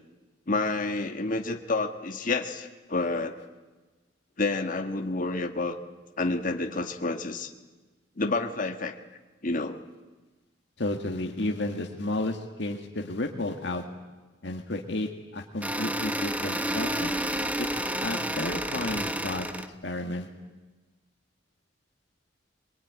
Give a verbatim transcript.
My immediate thought is yes, but then I would worry about unintended consequences. The butterfly effect, you know. Totally, even the smallest change could ripple out and create a completely different outcome. It's a terrifying thought experiment.